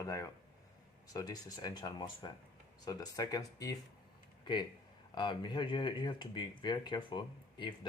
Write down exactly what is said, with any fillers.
diode. So this is N-channel MOSFET. So the second, if okay, um, you have you have to be very careful if the